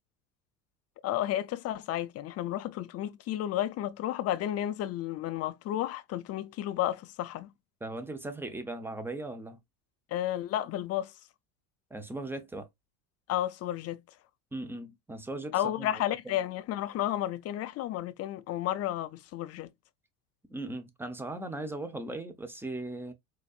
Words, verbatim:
اه هي تسع ساعات، يعني احنا بنروح تلتمية كيلو لغاية مطروح، وبعدين ننزل من مطروح تلتمية كيلو بقى في الصحراء. ده هو انت بتسافري بايه بقى، بعربيه ولا؟ آه لا، بالباص. آه سوبر جيت بقى. اه سوبر جيت. امم السوبر جيت او صراحه. رحلات، يعني احنا رحناها مرتين رحلة ومرتين، ومرة بالسوبر جيت. امم انا صراحه انا عايز اروح والله، بس